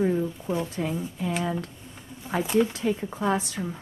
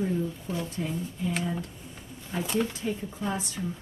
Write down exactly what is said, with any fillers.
through quilting, and I did take a class from